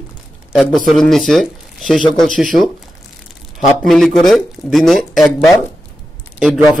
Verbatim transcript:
এক বছরের নিচে সেই সকল শিশু হাফ মিলি করে দিনে একবার এই ড্রপ